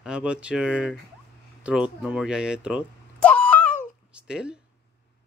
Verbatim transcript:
How about your throat? No more yaya throat? Still?